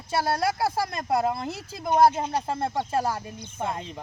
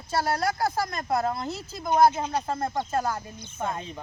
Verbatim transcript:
चलल क समय पर अहीं छी बउआ जे हमरा समय पर चला देली।